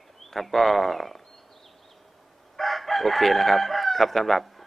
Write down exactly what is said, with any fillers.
ครับก็โอเคนะครับครับสำหรับ